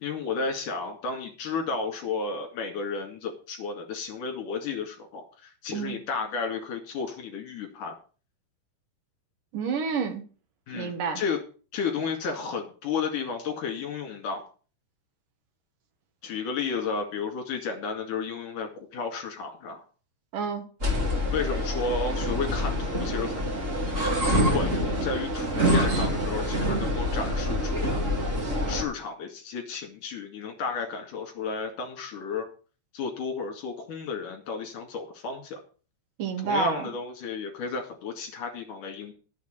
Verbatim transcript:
因为我在想，当你知道说每个人怎么说呢的行为逻辑的时候，其实你嗯大概率可以做出你的预判。嗯，明嗯，白。这个这个东西在很多的地方都可以应用到。举一个例子，比如说最简单的就是应用在股票市场上。嗯为什么说学会看图其实很管用，在于图片上的时候，其实能够展示出市场的一些情绪，你能大概感受出来当时做多或者做空的人到底想走的方向。明同样的白。东西也可以在很多其他地方来应